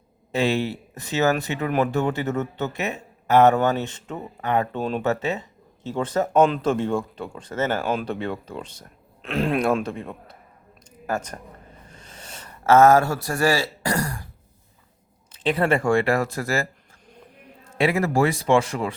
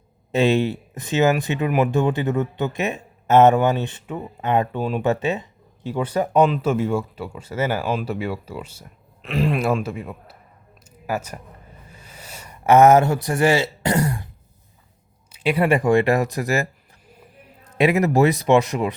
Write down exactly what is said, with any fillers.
এই C one C টুর মধ্যবর্তী দূরত্বকে আর one is to R two অনুপাতে কী করছে, অন্তবিভক্ত করছে, তাই না, অন্তবিভক্ত করছে, অন্তবিভক্ত। আচ্ছা, আর হচ্ছে যে এখানে দেখো এটা হচ্ছে যে এটা কিন্তু বহিঃস্পর্শ করছে।